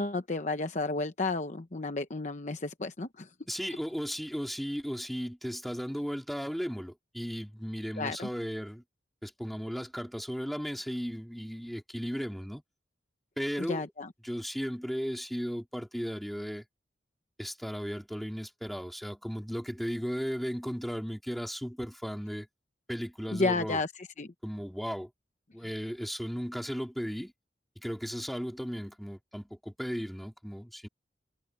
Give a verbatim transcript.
no te vayas a dar vuelta u una me un mes después, ¿no? Sí, o o si o si o si te estás dando vuelta, hablémoslo y miremos a Claro, ver, pues, pongamos las cartas sobre la mesa y y equilibremos, ¿no? ya, Pero ya. yo siempre he sido partidario de estar abierto a lo inesperado, o sea, como lo que te digo de de encontrarme que era súper fan de películas de Ya, horror, ya, sí, sí. como guau, eh, eso nunca se lo pedí, y creo que eso es algo también como tampoco pedir, ¿no? Como si